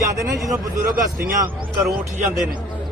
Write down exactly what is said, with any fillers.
ਜਾਂਦੇ ਨੇ ਜਦੋਂ ਬਜ਼ੁਰਗ ਹਸਤੀਆਂ ਘਰੋਂ ਉੱਠ ਜਾਂਦੇ ਨੇ।